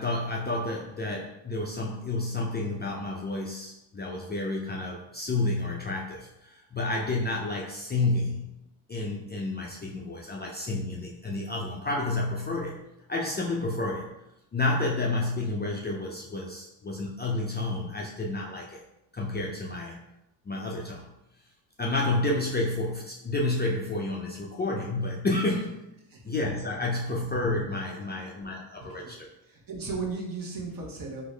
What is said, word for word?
thought I thought that that there was some it was something about my voice that was very kind of soothing or attractive, but I did not like singing in in my speaking voice. I like singing in the in the other one, probably because I preferred it. I just simply preferred it. Not that, that my speaking register was was was an ugly tone. I just did not like it compared to my my other tone. I'm not going to demonstrate for demonstrate before you on this recording, but yes, I, I just preferred my my my upper register. And so when you, you sing falsetto,